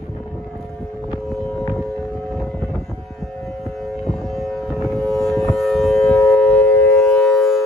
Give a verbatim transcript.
(no speech)